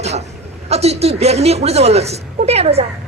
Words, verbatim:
আর তুই তুই ব্যাগ নিয়ে কোথায় যাওয়ার লাগছিস? কোথায় আনো যা